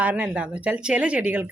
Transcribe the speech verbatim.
കാരണം എന്താണെന്ന് വെച്ചാൽ ചില ചെടികൾക്ക്